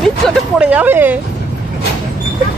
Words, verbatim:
পিছনে পড়ে যাবে।